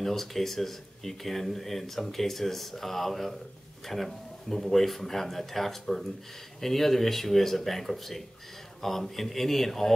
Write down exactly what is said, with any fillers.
In those cases, you can, in some cases, uh, kind of move away from having that tax burden. And the other issue is a bankruptcy. Um, in any and all